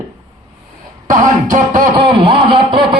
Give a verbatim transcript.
তাহাজ্জুদ পড়ো, মা রাত